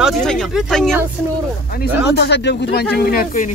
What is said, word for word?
አውጥተኛ ተኛ ነው ተሰደብኩት ባንቺ ምክንያት ቆይ